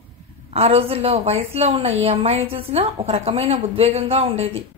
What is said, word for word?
ఆ రోజుల్లో వయసులో ఉన్న ఈ అమ్మాయిని చూసినా ఒక రకమైన ఉద్వేగంగా ఉండేది.